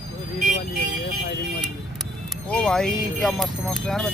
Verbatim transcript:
Reel वाली है, firing वाली। ओ भाई क्या मस्त मस्त है यार।